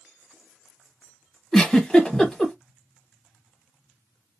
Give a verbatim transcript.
(no speech)